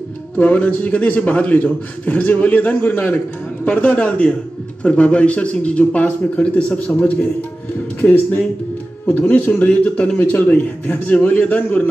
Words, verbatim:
तो बाबा नानक जी कहते इसे बाहर ले जाओ। फिर हर से बोलिए धन गुरु नानक, पर्दा डाल दिया। फिर बाबा ईश्वर सिंह जी जो पास में खड़े थे सब समझ गए कि इसने वो धुनी सुन रही है जो तन में चल रही है। फिर से बोलिए धन गुरु